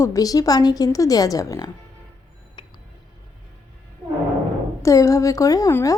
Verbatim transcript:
খুব বেশি পানি কিন্তু দেওয়া যাবে না। তো এভাবে করে আমরা